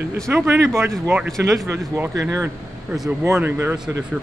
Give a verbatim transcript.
It's open, anybody just walk, it's in Litchfield, just walk in here and there's a warning there. It said if you're